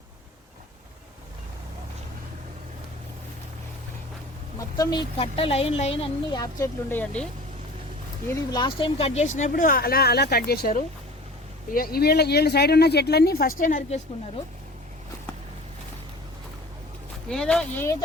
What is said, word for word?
మొత్తం ఈ కట్ట లైన్ లైన్ అన్ని యాప్ చెట్లు ఉండేయండి. ఇది లాస్ట్ టైం కట్ చేసినప్పుడు అలా అలా కట్ చేశారు. వీళ్ళ వీళ్ళ సైడ్ ఉన్న చెట్లన్నీ ఫస్టే నరికేసుకున్నారు. ఏదో ఏ